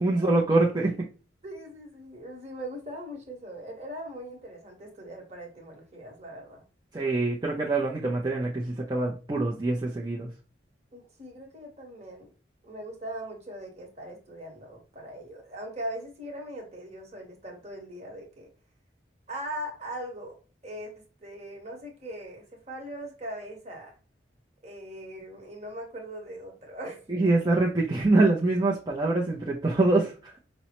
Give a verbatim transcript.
Un solo corte. Sí, sí, sí, sí, me gustaba mucho eso. Era muy interesante estudiar para etimologías, la verdad. Sí, creo que era la única materia en la que sí sacaba puros dieces seguidos. Sí, creo que yo también. Me gustaba mucho de que estar estudiando para ello. Aunque a veces sí era medio tedioso el estar todo el día de que, ah, algo, este, no sé qué, cefaleos, cabeza, eh, y no me acuerdo de otro. Y estar repitiendo las mismas palabras entre todos.